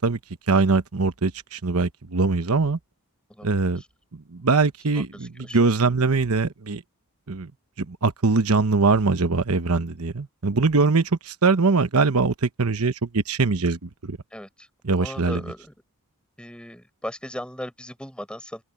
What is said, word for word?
tabii ki kainatın ortaya çıkışını belki bulamayız ama, eee, Olabilir. belki Çok eski bir yaşta. gözlemlemeyle bir, ııı, c akıllı canlı var mı acaba evrende diye. Hani, bunu görmeyi çok isterdim ama galiba o teknolojiye çok yetişemeyeceğiz gibi duruyor Evet. Bu yavaş arada, ilerlediği için. eee, başka canlılar bizi bulmadan san